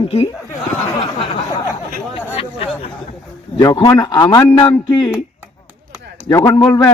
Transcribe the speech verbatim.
কি যখন আমার নাম কি যখন বলবে